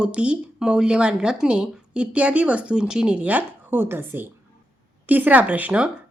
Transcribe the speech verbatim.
मोती, मौल्यवान रत्ने इत्यादी वस्तूंची निर्यात होत असे. तिसरा प्रश्न,